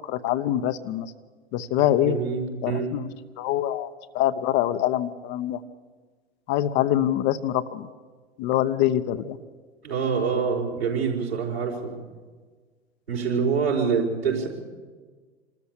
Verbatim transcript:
بفكر اتعلم رسم مثلا، بس بقى ايه، جميل. رسم مش اللي هو مش بقى بالورقة والقلم والكلام ده، عايز اتعلم رسم رقمي اللي هو الديجيتال ده. اه اه، جميل بصراحة، عارفه. مش اللي هو اللي بترسم.